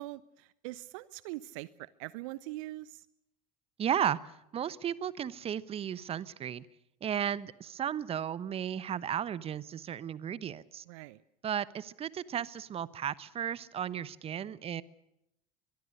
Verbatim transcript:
Well, is sunscreen safe for everyone to use? Yeah, most people can safely use sunscreen, and some, though, may have allergens to certain ingredients. Right. But it's good to test a small patch first on your skin if